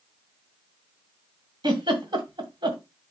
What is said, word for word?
(no speech)